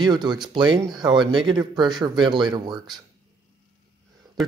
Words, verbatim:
To explain how a negative pressure ventilator works. There